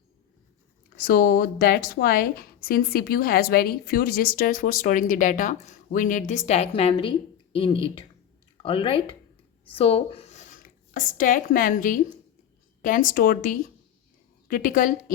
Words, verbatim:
So that's why, since C P U has very few registers for storing the data, we need the stack memory in it. All right. So a stack memory can store the critical